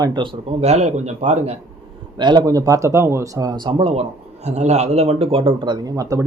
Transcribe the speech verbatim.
Interest இருக்கும். வேலையை கொஞ்சம் பாருங்கள், வேலை கொஞ்சம் பார்த்தா தான் உங்கள் ச சம்பளம் வரும். அதனால் அதில் மட்டும் கோட்டை விட்டுறாதீங்க. மற்றபடி